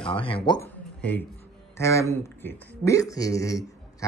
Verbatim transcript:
Ở Hàn Quốc thì theo em biết thì, thì